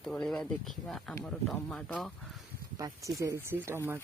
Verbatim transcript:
तोलिबा देखिबा हमर टमाटो पाची जाइछि टमाटो